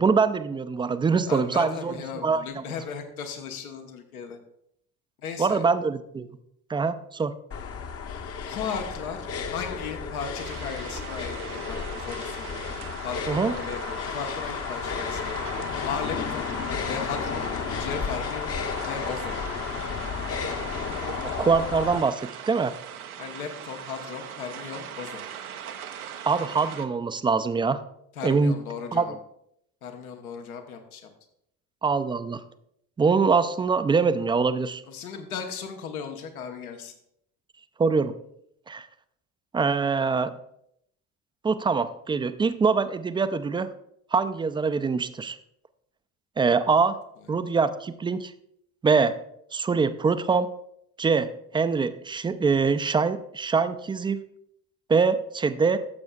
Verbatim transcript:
Bunu ben de bilmiyordum bu arada. Dürüst olayım. Sadece zor ya, olarak her reaktör çalışıyordu Türkiye'de. Neyse. Bu arada ben de öyle diyordum. Aha, sor. Quarklar hangi parçacık ailesine ait? Hı hı. Quarklar hangi parçacık ailesine ait? A elektron, B hadron, C fermiyon, D bozon. Quarklardan bahsettik değil mi? Yani lepton, hadron, fermiyon, bozon. Abi hadron olması lazım ya. Fermiyon Emin... doğru cevap. Fermiyon doğru cevap, yanlış yaptı. Allah Allah. Bunun aslında bilemedim ya, olabilir. Şimdi bir dahaki sorun kolay olacak abi, gelsin. Soruyorum. Ee, bu tamam geliyor. İlk Nobel Edebiyat Ödülü hangi yazara verilmiştir? Ee, A. Rudyard Kipling, B. Sully Prudhomme, C. Henry Shinkeziv, B. D.